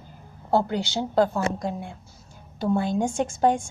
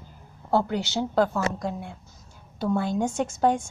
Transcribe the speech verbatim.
Operation perform करना है। तो माइनस एक्स बाई